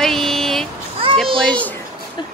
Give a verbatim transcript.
Oi! Depois